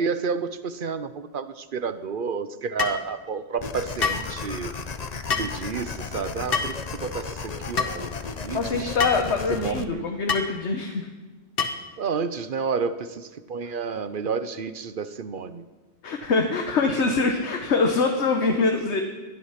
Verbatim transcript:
ia ser algo tipo assim, ah, não, vamos botar algo inspirador, que a, a, o próprio paciente pedisse, sabe? Ah, por que você botasse isso aqui? O paciente tá, tá dormindo, como que ele vai pedir? Antes, né? Olha, eu preciso que ponha melhores hits da Simone. Os outros movimentos dele.